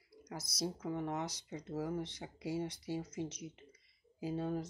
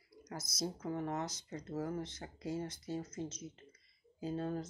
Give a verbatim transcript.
assim como nós perdoamos a quem nos tem ofendido, e não nos